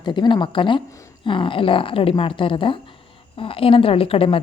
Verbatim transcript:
ಇದ್ದೀವಿ ನಮ್ಮ ಅಕ್ಕನೇ ಎಲ್ಲ ರೆಡಿ ಮಾಡ್ತಾ ಇರೋದು. ಏನಂದ್ರೆ ಹಳ್ಳಿ ಕಡೆ